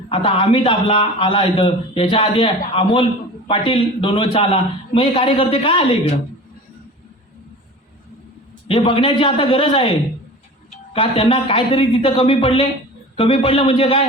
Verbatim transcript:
आता अमित आपला आला इथं, याच्या आधी अमोल पाटील डोनोचा आला. मग हे कार्यकर्ते काय आले इकडं हे बघण्याची आता गरज आहे का? त्यांना काहीतरी तिथं कमी पडले. कमी पडलं म्हणजे काय?